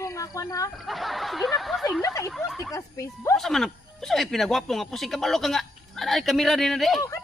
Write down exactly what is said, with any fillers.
Nga kwan ha. Sige na pusing na kay i-post ka sa Facebook. Sa man sa may pinagwapo nga pusing kabalo ka nga. Ay kamera din na di.